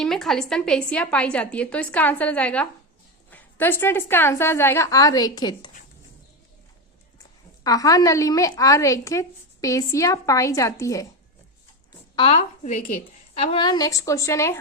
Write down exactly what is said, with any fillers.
में खालिस्तान पेशिया पाई जाती है। तो इसका आंसर आ जाएगा, तो स्टूडेंट इसका आंसर आ जाएगा अरेखित। आहार नली में अरेखित पेशिया पाई जाती है, अरेखित। अब हमारा नेक्स्ट क्वेश्चन है